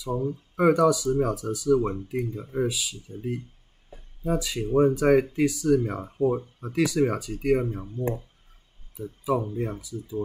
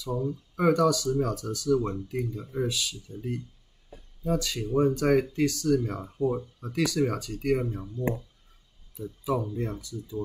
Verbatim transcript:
从二到十秒则是稳定的二十的力。那请问在第四秒或呃第四秒及第二秒末的动量是多少？